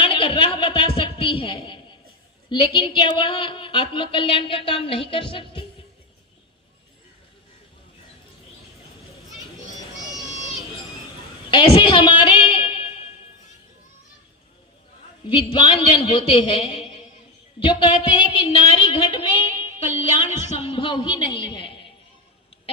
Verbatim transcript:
का राह बता सकती है, लेकिन क्या वह आत्मकल्याण का काम नहीं कर सकती? ऐसे हमारे विद्वान जन होते हैं जो कहते हैं कि नारी घट में कल्याण संभव ही नहीं है।